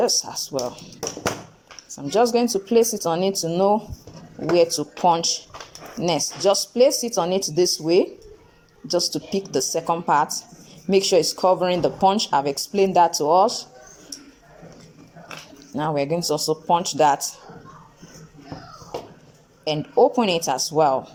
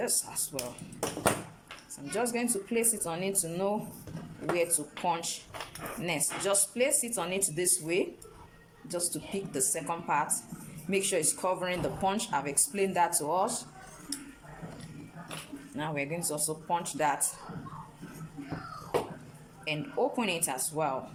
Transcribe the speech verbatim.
this as well. So I'm just going to place it on it to know where to punch next. Just place it on it this way, just to pick the second part. Make sure it's covering the punch. I've explained that to us. Now we're going to also punch that and open it as well.